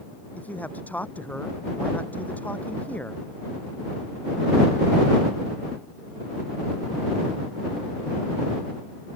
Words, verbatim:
If you have to talk to her, why not do the talking here?